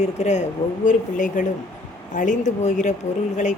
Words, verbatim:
இருக்கிற ஒவ்வொரு பிள்ளைகளும் அழிந்து போகிற பொருள்களை